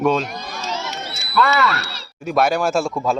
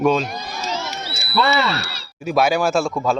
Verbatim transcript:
গোল গোল। যদি বাইরে মারে তাহলে খুব ভালো।